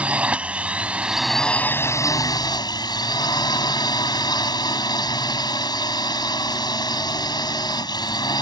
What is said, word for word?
(no speech)